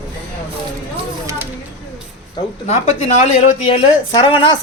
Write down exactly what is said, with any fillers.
நாற்பத்தி நாலு எழுபத்தி ஏழு சரவணா